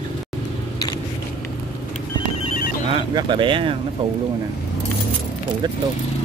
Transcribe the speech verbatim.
Đó, rất là bé, nó phù luôn rồi nè, phù đít luôn.